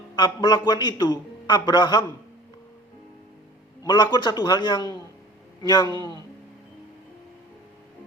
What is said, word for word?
melakukan itu, Abraham melakukan satu hal yang yang